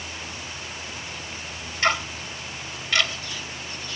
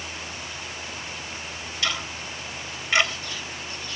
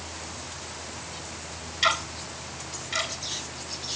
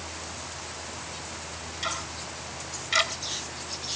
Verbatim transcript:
(no speech)